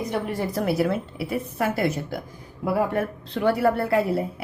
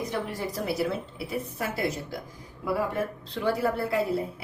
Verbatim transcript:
S W झेडचं measurement इथे सांगता येऊ शकतं. बघा आपल्याला सुरुवातीला आपल्याला काय दिलं आहे,